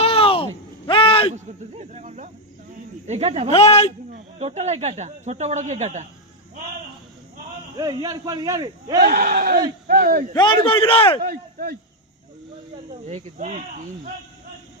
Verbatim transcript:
এগারোটা ভাই টোটাল এগারোটা ছোট বড় কি এগারোটা এই ইয়ার কোন ইয়ার এই এই গাড়ি কর রে এক দুই তিন